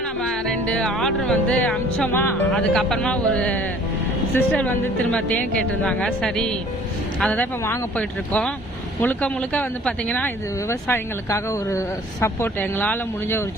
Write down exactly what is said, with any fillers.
நம்ம ரெண்டு ஆர்டர் வந்து அமிச்சோமா, அதுக்கப்புறமா ஒரு சிஸ்டர் வந்து திரும்ப தேன் கேட்டிருந்தாங்க. சரி, அதை தான் இப்போ வாங்க போயிட்டுருக்கோம். முழுக்க முழுக்க வந்து பார்த்திங்கன்னா இது விவசாயிகளுக்காக ஒரு சப்போர்ட், எங்களால் முடிஞ்ச ஒரு